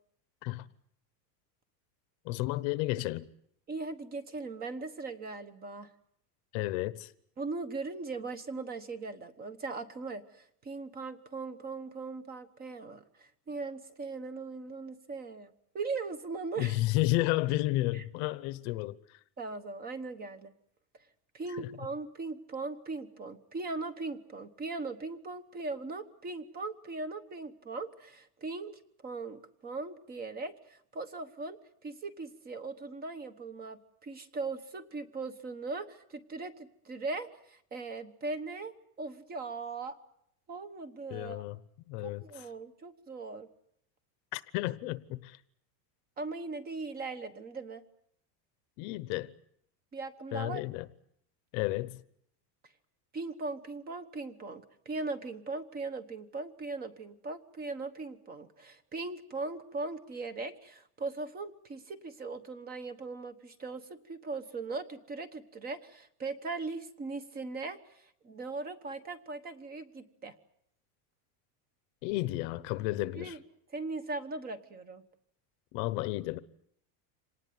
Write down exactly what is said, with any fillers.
O zaman diğerine geçelim. İyi hadi geçelim. Bende sıra galiba. Evet. Bunu görünce başlamadan şey geldi aklıma. Bir tane akım var. Ping pong pong pong pong pong pong. You understand and I understand. Biliyor musun onu? Ya bilmiyorum. Ha, hiç duymadım. Tamam tamam. Aynı geldi. Ping pong ping pong ping pong. Piyano ping pong. Piyano ping pong. Piyano ping pong. Piyano ping pong. Ping pong pong diyerek Posof'un pisi pisi otundan yapılma piştosu piposunu tüttüre tüttüre e, pene of ya olmadı. Ya Çok evet. zor, çok zor. Ama yine de iyi ilerledim, değil mi? İyi de. Bir hakkım daha Fena var değil mı? de. Evet. Ping pong, ping pong, ping pong. Piyano ping pong, piyano ping pong, piyano ping pong, piyano ping pong. Ping pong pong diyerek Posof'un pisi pisi otundan yapılma püşteosu piposunu tüttüre tüttüre Petalisnisine doğru paytak paytak yürüyüp gitti. İyiydi ya. Kabul edebilir. Senin insafına bırakıyorum. Vallahi iyiydi.